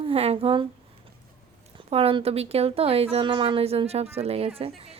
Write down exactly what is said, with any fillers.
এখন পরন্ত বিকেল তো এই জন্য মানুষজন সব চলে গেছে।